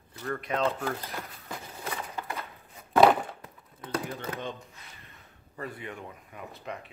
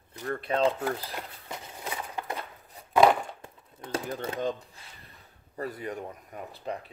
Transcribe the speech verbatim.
the rear calipers. There's the other hub. Where's the other one? Oh, it's back here.